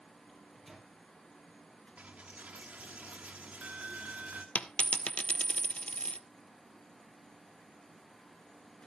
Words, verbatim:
(no speech)